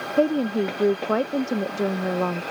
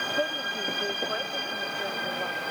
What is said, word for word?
Katie and he grew quite intimate during their long